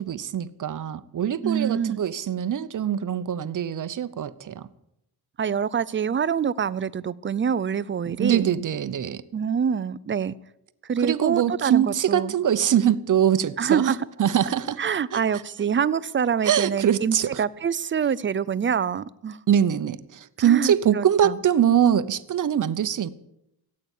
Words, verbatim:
거 있으니까 올리브 오일 같은 음. 거 있으면은 좀 그런 거 만들기가 쉬울 것 같아요. 아 여러 가지 활용도가 아무래도 높군요, 올리브 오일이. 네네네네. 어 네. 그리고 그리고 또 뭐 다른 김치 것도 같은 거 있으면 또 좋죠. 아 역시 한국 사람에게는 그렇죠. 김치가 필수 재료군요. 네네네. 김치 그렇죠. 볶음밥도 뭐 십 분 안에 만들 수 있